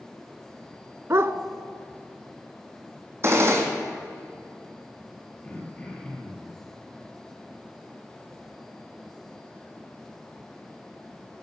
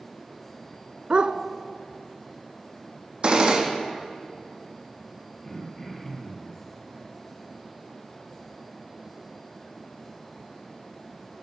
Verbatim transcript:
(no speech)